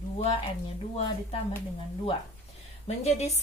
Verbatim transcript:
dua, N-nya dua ditambah dengan dua. Menjadi